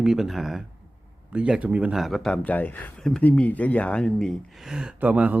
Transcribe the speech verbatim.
มีปัญหาหรืออยากจะมีปัญหาก็ตามใจไม่มีจะอย่าให้มันมีต่อมาของ